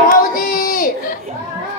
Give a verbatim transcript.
भाऊजी